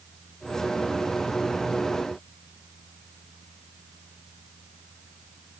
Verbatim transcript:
(no speech)